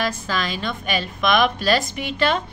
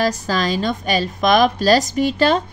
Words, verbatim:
sine of alpha plus beta